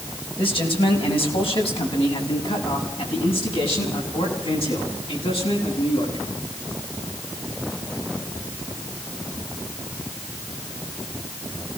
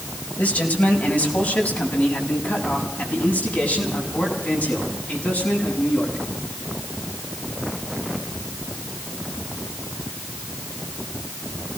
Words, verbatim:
This gentleman and his whole ship's company had been cut off at the instigation of Ort Van Til, a bushman of New York.